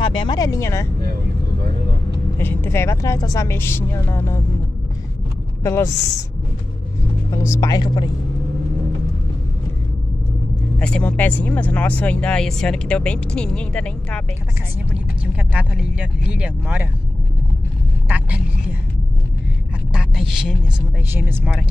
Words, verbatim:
Tá bem amarelinha, né? É, o único lugar não dá. A gente veio atrás das ameixinhas na, na, na, pelas, pelos bairros por aí. Nós temos um pezinho, mas o nosso ainda, esse ano que deu bem pequenininho, ainda nem tá bem. Cada casinha bonita aqui, um que a Tata Lilia, Lilia mora. Tata Lilia. A Tata e Gêmeas, uma das gêmeas mora aqui.